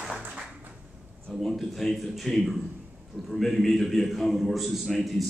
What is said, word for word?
I want to thank the Chamber for permitting me to be a Commodore since nineteen